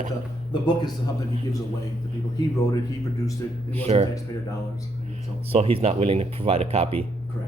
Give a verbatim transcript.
The, the book is something he gives away to people. He wrote it, he produced it, it wasn't sure. taxpayer dollars. So. so he's not willing to provide a copy?